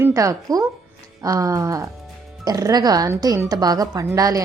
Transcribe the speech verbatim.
గోరింటాకు ఎర్రగా అంటే ఇంత బాగా పండాలి